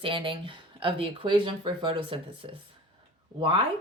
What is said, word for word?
understanding of the equation for photosynthesis. Why?